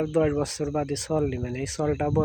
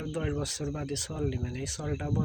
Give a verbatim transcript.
দশ বছর বাদে চল নি, মানে এই চলটা